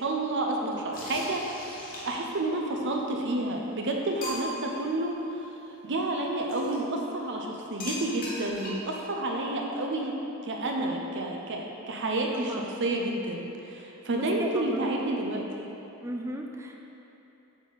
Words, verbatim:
الله اصبح شخص حاجه احس ان انا فصلت فيها بجد. الحماس ده كله جه عليا قوي واثر على شخصيتي جدا واثر عليا قوي كأنا ك... ك... كحياتي الشخصيه جدا. فده يمكن اللي تعبني دلوقتي. مهم.